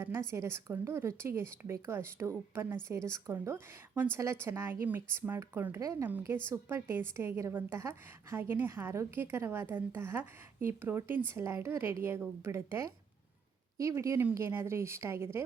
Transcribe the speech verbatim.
ಅದನ್ನು ಸೇರಿಸ್ಕೊಂಡು ರುಚಿಗೆ ಎಷ್ಟು ಬೇಕೋ ಅಷ್ಟು ಉಪ್ಪನ್ನು ಸೇರಿಸ್ಕೊಂಡು ಒಂದು ಸಲ ಚೆನ್ನಾಗಿ ಮಿಕ್ಸ್ ಮಾಡಿಕೊಂಡ್ರೆ ನಮಗೆ ಸೂಪರ್ ಟೇಸ್ಟಿಯಾಗಿರುವಂತಹ ಹಾಗೆಯೇ ಆರೋಗ್ಯಕರವಾದಂತಹ ಈ ಪ್ರೋಟೀನ್ ಸಲಾಡು ರೆಡಿಯಾಗಿ ಹೋಗ್ಬಿಡುತ್ತೆ. ಈ ವಿಡಿಯೋ ನಿಮ್ಗೆ ಏನಾದರೂ ಇಷ್ಟ ಆಗಿದರೆ